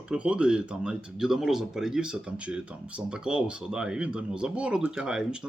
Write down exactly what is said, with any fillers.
Приходить там навіть Діда Мороза передівся там, чи там в Санта-Клауса, да, і він там його за бороду тягає, він ж